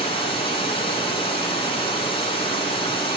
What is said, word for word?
(no speech)